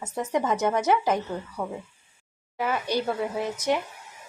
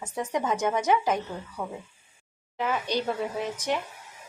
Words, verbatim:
আস্তে আস্তে ভাজা ভাজা টাইপের হবে। এটা এইভাবে হয়েছে।